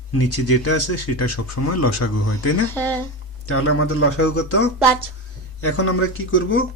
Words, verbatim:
নিচে যেটা আছে সেটা সব সময় লসাগু হয়, তাই না? হ্যাঁ। তাহলে আমাদের লসাগু কত? পাঁচ। এখন আমরা কি করব?